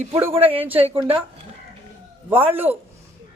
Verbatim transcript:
ఇప్పుడు కూడా ఏం చేయకుండా వాళ్ళు